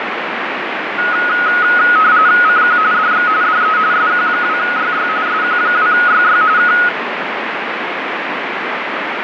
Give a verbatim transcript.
(no speech)